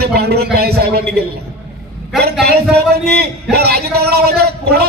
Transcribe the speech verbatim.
पांडुरंग काळे साहेबांनी केलेलं. कारण काळे साहेबांनी या राजकारणामध्ये